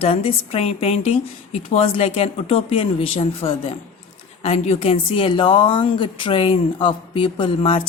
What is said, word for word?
done this painting, it was like an utopian vision for them. And you can see a long train of people marching